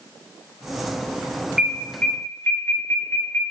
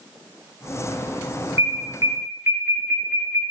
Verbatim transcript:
(no speech)